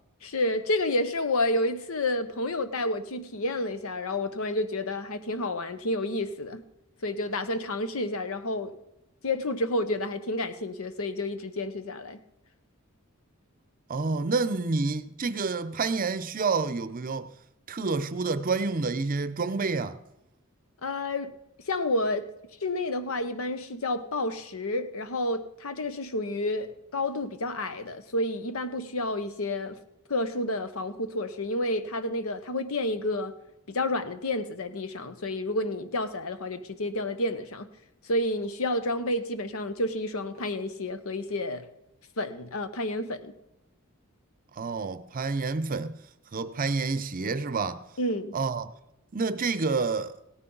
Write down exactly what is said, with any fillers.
是，这个也是我有一次朋友带我去体验了一下，然后我突然就觉得还挺好玩，挺有意思的，所以就打算尝试一下，然后接触之后觉得还挺感兴趣的，所以就一直坚持下来。哦，那你这个攀岩需要有没有特殊的专用的一些装备啊？呃，像我室内的话，一般是叫抱石，然后它这个是属于高度比较矮的，所以一般不需要一些特殊的防护措施，因为它的那个它会垫一个比较软的垫子在地上，所以如果你掉下来的话，就直接掉在垫子上。所以你需要的装备基本上就是一双攀岩鞋和一些粉，呃，攀岩粉。哦，攀岩粉和攀岩鞋是吧？嗯。哦，那这个